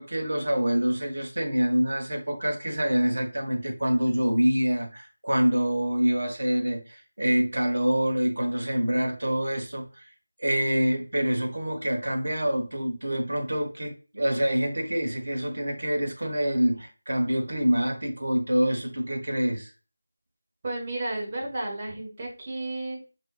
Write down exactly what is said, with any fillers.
que los abuelos, ellos tenían unas épocas que sabían exactamente cuándo llovía, cuándo iba a ser eh, eh, calor y cuándo sembrar, todo esto. Eh, pero eso como que ha cambiado. Tú, tú de pronto, que, o sea, hay gente que dice que eso tiene que ver es con el cambio climático y todo eso. ¿Tú qué crees? Pues mira, es verdad, la gente aquí